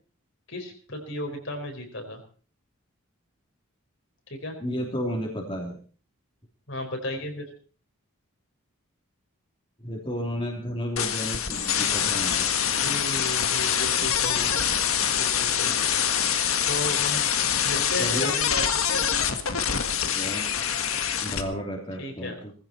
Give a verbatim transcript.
किस प्रतियोगिता में जीता था? ठीक है। ये तो मुझे पता है। हाँ बताइए फिर। ये तो उन्होंने धनुर्विद्या में जीता था। जी जी बिल्कुल सही, बिल्कुल सही। तो हम मिलते हैं अगले क्लास में। बराबर रहता है। ठीक है।